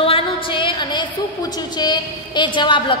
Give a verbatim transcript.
જોવાનું છે અને શું પૂછ્યું છે એ જવાબ લખ